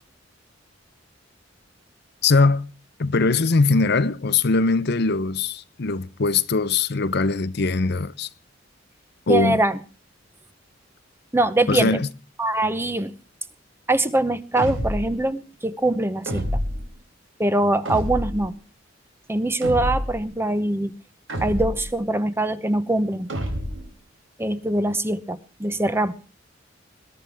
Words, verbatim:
O sea, ¿pero eso es en general o solamente los, los puestos locales de tiendas? O, General. No, o sea, depende. es- Hay, hay supermercados, por ejemplo, que cumplen la cita, pero algunos no. En mi ciudad, por ejemplo, hay, hay dos supermercados que no cumplen esto de la siesta, de cerrar.